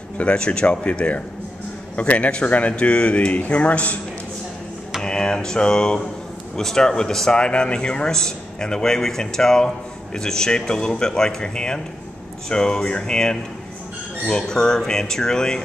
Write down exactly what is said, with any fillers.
So that should help you there. Okay, next we're going to do the humerus. And so we'll start with the side on the humerus. And the way we can tell is it's shaped a little bit like your hand. So your hand will curve anteriorly